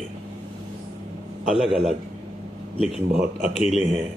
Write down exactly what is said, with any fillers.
अलग अलग लेकिन बहुत अकेले हैं।